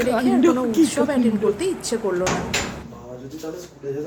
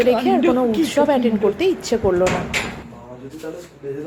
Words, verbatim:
দেখে কোনো উৎসব অ্যাটেন্ড করতে ইচ্ছে করলো না।